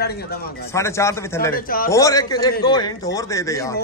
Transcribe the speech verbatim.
साढ़े चार तो भी थले और एक एक दो हिंट और दे दे यार।